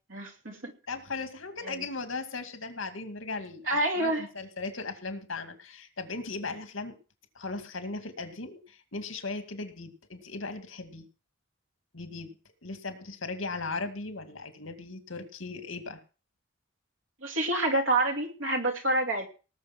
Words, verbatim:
طب خلاص احنا ممكن نأجل موضوع السيرش ده بعدين، نرجع ايوه للمسلسلات والافلام بتاعنا. طب انت ايه بقى الافلام؟ خلاص خلينا في القديم، نمشي شويه كده جديد. انت ايه بقى اللي بتحبيه جديد؟ لسه بتتفرجي على عربي ولا اجنبي تركي؟ ايه بقى؟ بصي، في حاجات عربي بحب اتفرج عليها،